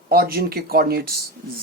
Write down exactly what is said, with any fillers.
origin के coordinates